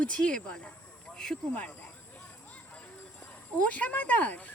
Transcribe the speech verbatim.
বুঝিয়ে বলা সুকুমার রায় ও শ্যামা দাস।